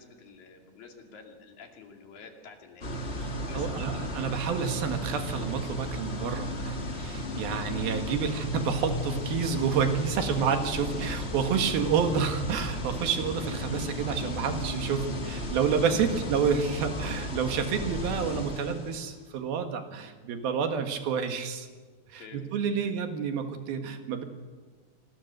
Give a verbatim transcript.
بمناسبة بقى الأكل والهوايات بتاعة الناس هو مثلا. انا أنا بحاول اساسا اتخفى لما اطلب اكل من بره. يعني اجيب اللي انا بحطه في كيس جوه الكيس عشان ما حدش يشوفني، واخش الاوضه واخش الاوضه في الخباثه كده عشان ما حدش يشوفني. لو لبستني لو لو شافتني بقى وانا متلبس في الوضع، بيبقى الوضع مش كويس. فهمت. بتقول لي ليه يا ابني؟ ما كنت ما